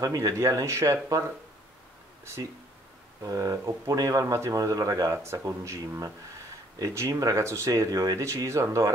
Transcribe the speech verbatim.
La famiglia di Alan Shepard si eh, opponeva al matrimonio della ragazza con Jim, e Jim, ragazzo serio e deciso, andò a